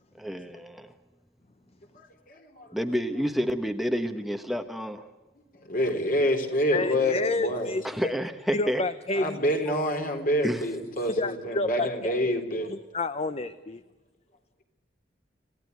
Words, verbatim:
Yeah. They be you said they be they they used to be getting slapped on. Yeah, yes, man, boy. Beat up by K D. I been knowing him better for back in the days, bitch. Not on that, bitch.